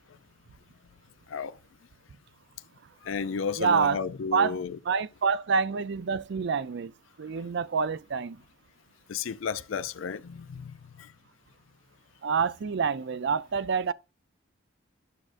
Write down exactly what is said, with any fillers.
Wow. And you also know Yeah, how so first, to my first language is the C language. So in the college time, the C plus plus, right? uh, C language. After that,